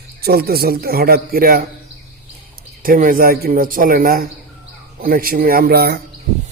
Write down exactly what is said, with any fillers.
চলতে চলতে হঠাৎ করে থেমে যায় কিংবা চলে না। অনেক সময় আমরা